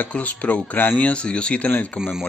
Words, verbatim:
Cruz pro Ucrania se dio cita en el conmemorativo